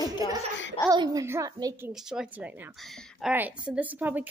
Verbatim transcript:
Oh gosh, Ellie, we're not making shorts right now. All right, so this is probably